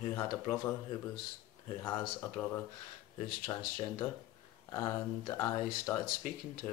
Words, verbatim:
who had a brother who was who has a brother who's transgender, and I started speaking to